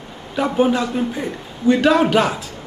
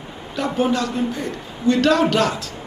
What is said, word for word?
That bond has been paid. Without that,